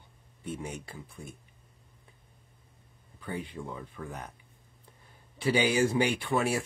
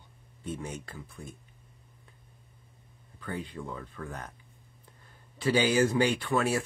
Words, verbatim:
be made complete. Praise you, Lord, for that. Today is May twentieth,